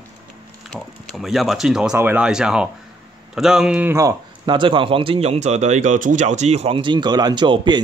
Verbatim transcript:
好，我们要把镜头稍微拉一下哈，噔噔哈。那这款黄金勇者的一个主角机黄金格兰就变